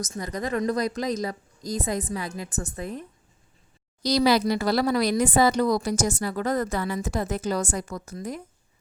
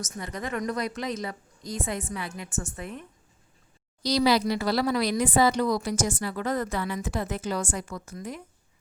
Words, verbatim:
చూస్తున్నారు కదా, రెండు వైపులా ఇలా ఈ సైజ్ మ్యాగ్నెట్స్ వస్తాయి. ఈ మ్యాగ్నెట్ వల్ల మనం ఎన్నిసార్లు ఓపెన్ చేసినా కూడా దానంతటా అదే క్లోజ్ అయిపోతుంది.